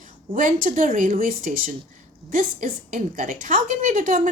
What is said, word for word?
went to the railway station. This is incorrect. How can we determine